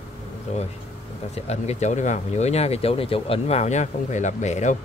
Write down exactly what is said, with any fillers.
Rồi chúng ta sẽ ấn cái chấu này vào, nhớ nha, cái chấu này chấu ấn vào nhá, không phải là bẻ đâu.